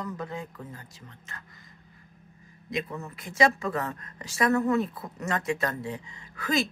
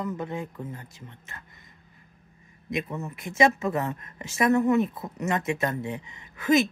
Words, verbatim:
ブレイクになっちまった。で、このケチャップが下の方にこなってたんで、吹いて